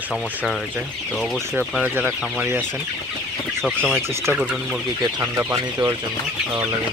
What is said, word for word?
সমস্যা হয়ে যায়। তো অবশ্যই আপনারা যারা খামারি আছেন সবসময় চেষ্টা করবেন মুরগিকে ঠান্ডা পানি দেওয়ার জন্য, তাহলে